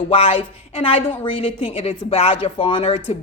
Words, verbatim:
wife, and I don't really think it is a badge of honor to